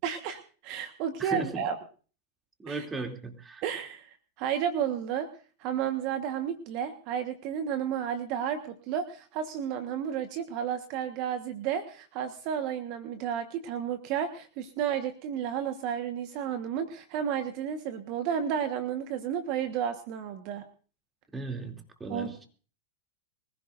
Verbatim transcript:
Okuyorum. Oku oku. Hayrabolulu Hamamzade Hamit'le Hayrettin'in hanımı Halide Harputlu Hasun'dan hamur açıp Halaskar Gazi'de hassa alayından müteakit hamurkar Hüsnü Hayrettin ile halası Hayru Nisa Hanım'ın hem hayretine sebep oldu hem de hayranlığını kazanıp hayır duasını aldı. Evet, bu kadar. Oh.